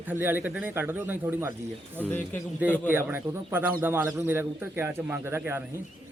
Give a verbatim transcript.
ਥੱਲੇ ਵਾਲੇ ਕੱਢਣੇ ਕੱਢ ਦਿਓ, ਤੁਸੀਂ ਥੋੜੀ ਮਰਜ਼ੀ ਆ ਦੇਖ ਕੇ ਦੇਖ ਕੇ ਆਪਣੇ ਕੋਲ ਪਤਾ ਹੁੰਦਾ ਮਾਲਕ ਨੂੰ ਮੇਰਾ ਕਬੂਤਰ ਕਿਆ ਚ ਮੰਗਦਾ ਕਿਆ ਨਹੀਂ।